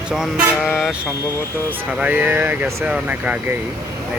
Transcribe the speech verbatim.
চন্দা সম্ভবত ছাড়াইয়ে গেছে অনেক আগেই।